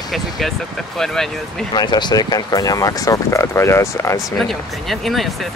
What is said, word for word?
kezükkel szoktak kormányozni. Májzást egyébként könnyen megszoktad, vagy az, az mind? Nagyon könnyen. Én nagyon szeretek